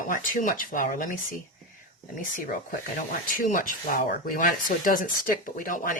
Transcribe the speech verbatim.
don't want too much flour. Let me see. Let me see real quick. I don't want too much flour. We want it so it doesn't stick, but we don't want